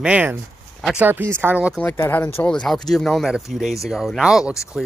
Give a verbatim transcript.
Man, X R P is kind of looking like that head and shoulders. How could you have known that a few days ago? Now it looks clear.